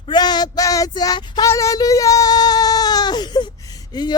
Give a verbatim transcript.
rẹpẹtẹ hallelujah.